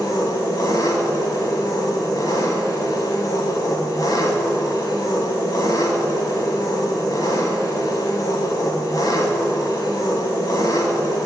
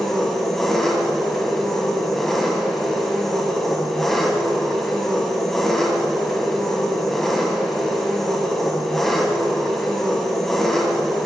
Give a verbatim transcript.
(no speech)